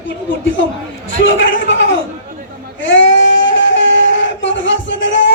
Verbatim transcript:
গণভোট দিও স্লোগানের বাবা এ মাদ্রাসা